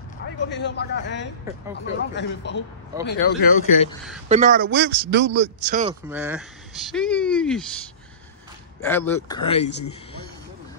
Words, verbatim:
I ain't gonna hit him like I aim. Okay, I'm okay. aiming for. Okay, okay, okay. But nah, the whips do look tough, man. Sheesh. That look crazy.